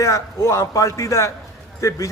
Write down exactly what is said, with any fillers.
ਉਹ ਆਮ ਪਾਰਟੀ ਦਾ ਤੇ